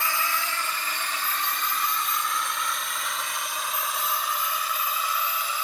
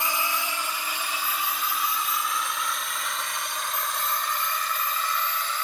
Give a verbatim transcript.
(no speech)